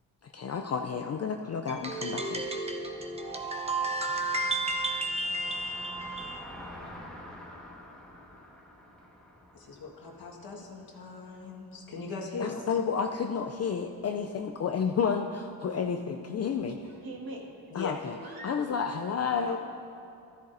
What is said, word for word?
Okay, I can't hear. I'm going to log out and come back in. This is what Clubhouse does sometimes. Can you guys hear us? No, I could not hear anything or anyone or anything. Can you hear me? Hear me? Yeah. Okay. I was like, hello.